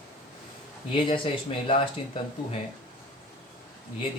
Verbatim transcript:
ये जैसे इसमें इलास्टिन तंतु हैं, ये